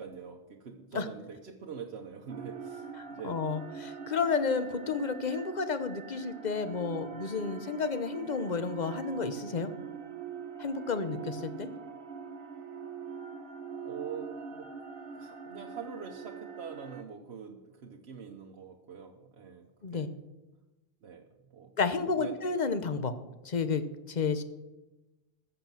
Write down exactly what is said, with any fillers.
아니요. 그 저는 되게 찌뿌둥했잖아요. 근데 이제 어 그러면은 보통 그렇게 행복하다고 느끼실 때 뭐 무슨 생각이나 행동 뭐 이런 거 하는 거 있으세요? 행복감을 느꼈을 때? 어 뭐 그냥 하루를 시작했다라는 뭐 그 그 느낌이 있는 것 같고요. 예. 그게 네. 네. 뭐 그러니까 행복을 그게 표현하는 방법. 제 그 제 시